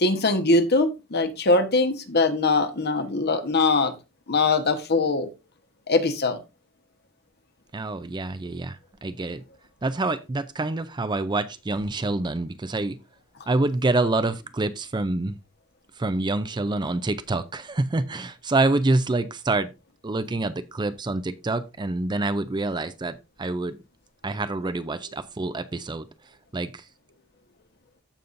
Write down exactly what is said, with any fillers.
things on YouTube, like short things, but not not lo- not not a full episode. Oh yeah, yeah, yeah. I get it. That's how I. That's kind of how I watched Young Sheldon because I, I would get a lot of clips from, from Young Sheldon on TikTok, so I would just like start looking at the clips on TikTok, and then I would realize that I would, I had already watched a full episode, like